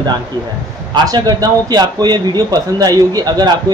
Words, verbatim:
दान की है। आशा करता हूँ कि आपको ये वीडियो पसंद आई होगी। अगर आपको